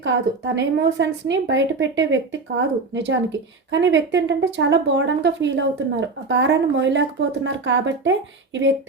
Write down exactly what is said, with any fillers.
కాదు, తన ఎమోషన్స్ని బయట పెట్టే వ్యక్తి కాదు నిజానికి. కానీ వ్యక్తి ఏంటంటే చాలా బర్డన్గా ఫీల్ అవుతున్నారు, ఆ భారాన్ని మోయలేకపోతున్నారు. కాబట్టే ఈ వ్యక్తి